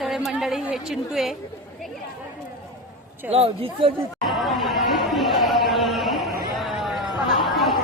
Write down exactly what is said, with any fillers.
तर मंडळी हे चिंटू आहे.